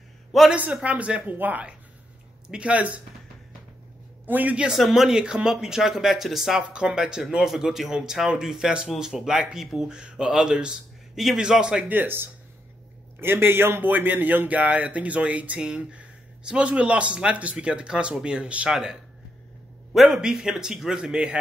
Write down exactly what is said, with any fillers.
Well, this is a prime example why. Because when you get some money and come up, you try to come back to the South, come back to the North, or go to your hometown, do festivals for black people or others, you get results like this. N B A young boy being a young guy, I think he's only eighteen, supposedly lost his life this weekend at the concert while being shot at. Whatever beef him and T Grizzly may have,